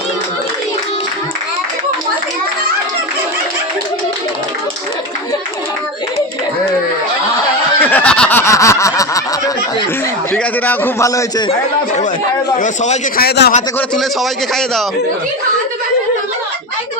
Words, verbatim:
ঠিক আছে না, খুব ভালো হয়েছে। এবার সবাইকে খাইয়ে দাও, হাতে করে তুলে সবাইকে খাইয়ে দাও।